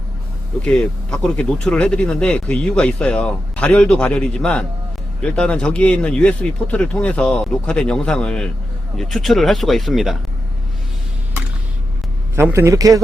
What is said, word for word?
이렇게 밖으로 이렇게 노출을 해드리는데 그 이유가 있어요. 발열도 발열이지만 일단은 저기에 있는 유에스비 포트를 통해서 녹화된 영상을 이제 추출을 할 수가 있습니다. 자, 아무튼 이렇게 해서